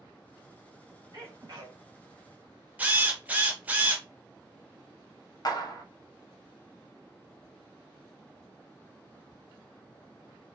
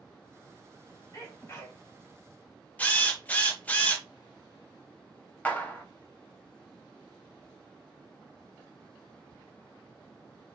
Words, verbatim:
(no speech)